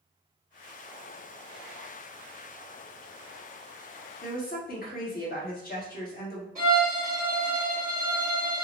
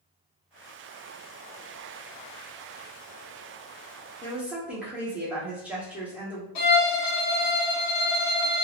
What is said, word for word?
There was something crazy about his gestures and the